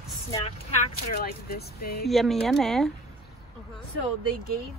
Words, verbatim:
snack packs that are like this big. Yummy, yummy. Uh-huh. So they gave